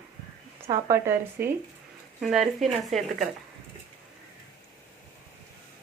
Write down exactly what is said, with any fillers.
சாப்பாட்டு அரிசி. இந்த அரிசி நான் சேர்த்துக்கிறேன்.